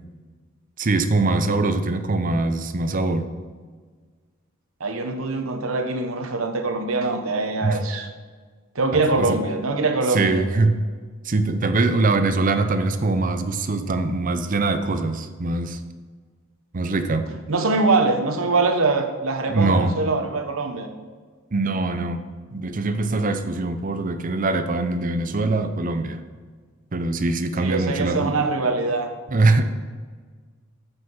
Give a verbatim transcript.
Sí, es como más sabroso, tiene como más, más sabor. Ahí yo no he podido encontrar aquí ningún restaurante colombiano donde haya eso. Tengo que ir a Así- Colombia, así- tengo que ir a Colombia. Sí, sí, t- tal vez la venezolana también es como más gustosa, tan- más llena de cosas, más, más rica. No son iguales, no son iguales la- las arepas de Venezuela o No, arepas de Colombia. no, no. De hecho, siempre está esa discusión por de quién es la arepa de Venezuela o Colombia. Pero sí, sí Sí, yo cambian sé que mucho la... eso es una rivalidad.